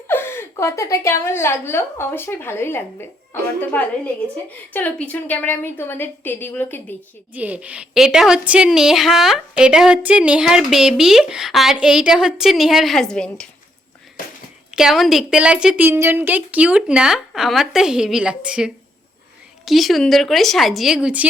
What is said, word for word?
কথাটা কেমন লাগলো অবশ্যই ভালোই লাগবে, আমার তো ভালোই লেগেছে। চলো পিছন ক্যামেরা আমি তোমাদের টেডিগুলোকে দেখি। যে এটা হচ্ছে নেহা, এটা হচ্ছে নেহার বেবি, আর এইটা হচ্ছে নেহার হাজবেন্ড। কেমন দেখতে লাগছে তিনজনকে, কিউট না? আমার তো হেভি লাগছে, কি সুন্দর করে সাজিয়ে গুছিয়ে